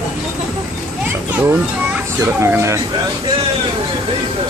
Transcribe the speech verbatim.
Sa doon, sirap na ka na.